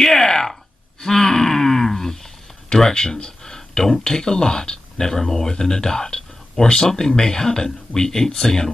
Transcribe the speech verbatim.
Yeah! Hmm. Directions. Don't take a lot, never more than a dot, or something may happen we ain't saying